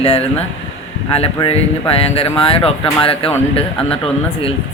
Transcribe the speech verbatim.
ഇല്ലായിരുന്നു. ആലപ്പുഴയിൽ ഭയങ്കരമായ ഡോക്ടർമാരൊക്കെ ഉണ്ട്, എന്നിട്ടൊന്നും ചികിത്സ